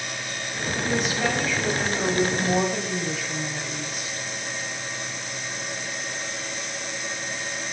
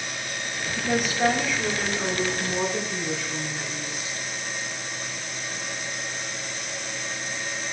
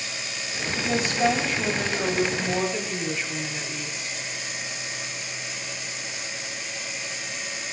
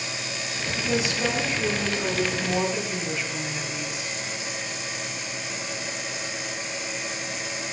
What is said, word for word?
Because Spanish women go with more than English women at least.